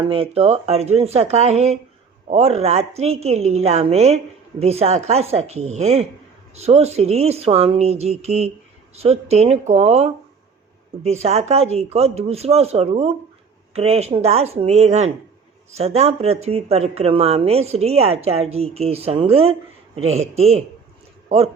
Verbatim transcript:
में तो अर्जुन सखा है और रात्रि की लीला में विशाखा सखी हैं। सो श्री स्वामी जी की सो तिन को विशाखा जी को दूसरो स्वरूप कृष्णदास मेघन सदा पृथ्वी परिक्रमा में श्री आचार्य जी के संग रहते और